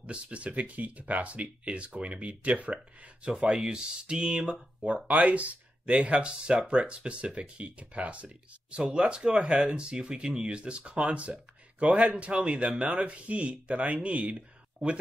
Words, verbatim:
the specific heat capacity is going to be different. So if I use steam or ice, they have separate specific heat capacities. So let's go ahead and see if we can use this concept. Go ahead and tell me the amount of heat that I need with